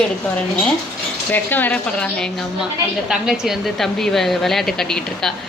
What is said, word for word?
எடுக்க வரேன்னு வெக்கம் வேற படுறாங்க எங்கள் அம்மா. எங்கள் தங்கச்சி வந்து தம்பி விளையாட்டு கட்டிக்கிட்டு இருக்கா.